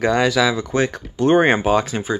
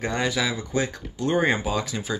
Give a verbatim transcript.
Guys, I have a quick Blu-ray unboxing for